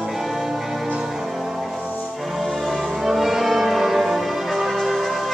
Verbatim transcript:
(no speech)